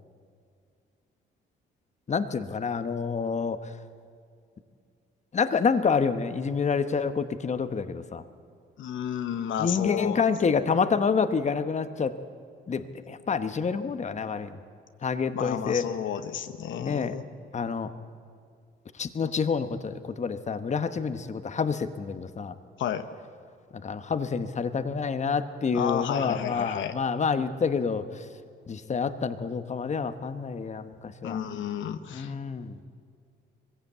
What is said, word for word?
なんていうのかな、あのー、なんか、なんかあるよね。いじめられちゃう子って気の毒だけどさ。うーん、まあ人間関係がたまたまうまくいかなくなっちゃって、でもやっぱりいじめる方ではない、悪いの。ターゲットにまあまあそうですして、ね。ね、あの、うちの地方のこと言葉でさ、村八分にすることはハブセって言うんだけどさ、はい。なんかあのハブセにされたくないなっていうのああ、はいははいはいはまあい。まあまあ言ったけど、実際あったのかどうかまでは分かんないや、昔うーは。ん。うん。